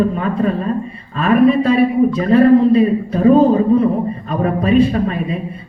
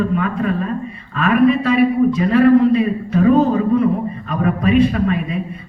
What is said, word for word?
ಮಾತ್ರ ಅಲ್ಲ, ಆರನೇ ತಾರೀಕು ಜನರ ಮುಂದೆ ತರುವವರೆಗೂ ಅವರ ಪರಿಶ್ರಮ ಇದೆ.